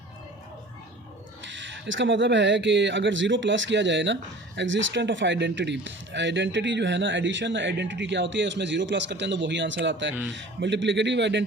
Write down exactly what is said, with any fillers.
इसका मतलब है कि अगर ज़ीरो प्लस किया जाए ना एग्जिस्टेंट ऑफ आइडेंटिटी, आइडेंटिटी जो है ना एडिशन आइडेंटिटी क्या होती है, उसमें ज़ीरो प्लस करते हैं तो वही आंसर आता है। Multiplicative identity